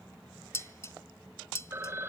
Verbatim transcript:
(no speech)